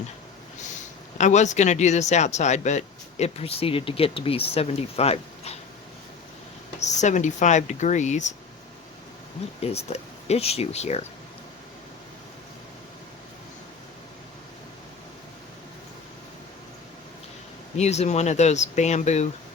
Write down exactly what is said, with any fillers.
I was going to do this outside, but it proceeded to get to be seventy-five, seventy-five degrees. What is the issue here? I'm using one of those bamboo